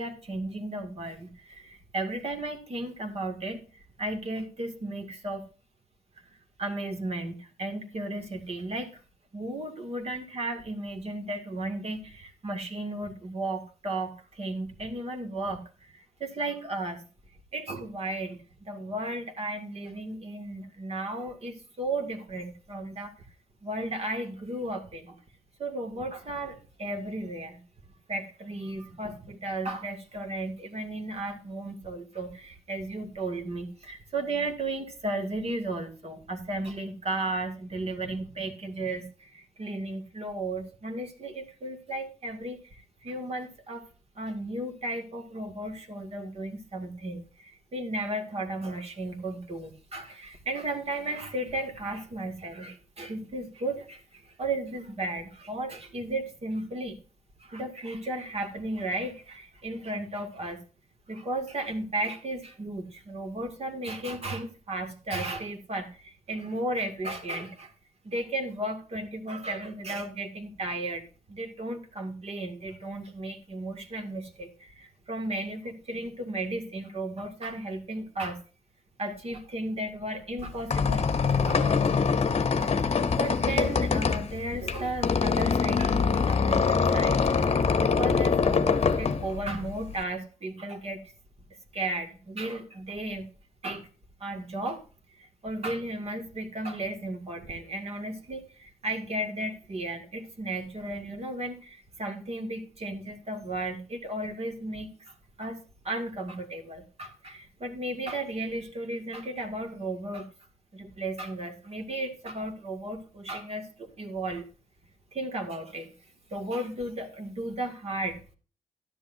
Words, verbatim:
Are changing the world. Every time I think about it, I get this mix of amazement and curiosity. Like, who wouldn't have imagined that one day machine would walk, talk, think, and even work just like us? It's wild. The world I'm living in now is so different from the world I grew up in. So robots are everywhere. Factories, hospitals, restaurants, even in our homes also, as you told me. So they are doing surgeries also, assembling cars, delivering packages, cleaning floors. Honestly, it feels like every few months of a new type of robot shows up doing something we never thought a machine could do. And sometimes I sit and ask myself, is this good or is this bad? Or is it simply the future happening right in front of us? Because the impact is huge. Robots are making things faster, safer, and more efficient. They can work twenty-four seven without getting tired. They don't complain. They don't make emotional mistakes. From manufacturing to medicine, robots are helping us achieve things that were impossible. But then uh, there's the other side of the because as robots take over more tasks, people get scared. Will they take our job? Or will humans become less important? And honestly, I get that fear. It's natural, you know, when something big changes the world, it always makes us uncomfortable. But maybe the real story isn't it about robots replacing us? Maybe it's about robots pushing us to evolve. Think about it. Robots do the do the hard